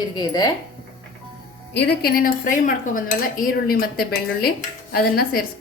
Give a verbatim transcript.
ಜೀರಿಗೆ ಇದೆ. ಇದಕ್ಕೆ ನಾನು ಫ್ರೈ ಮಾಡ್ಕೊಂಡು ಬಂದ್ವಲ್ಲ ಈರುಳ್ಳಿ ಮತ್ತು ಬೆಳ್ಳುಳ್ಳಿ ಅದನ್ನು ಸೇರಿಸ್ಕೊಂಡು